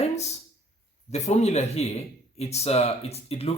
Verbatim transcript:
Hence, the formula here, it's, uh, it's, it looks